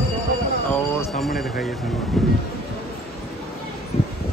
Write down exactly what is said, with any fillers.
और सामने दिखाइए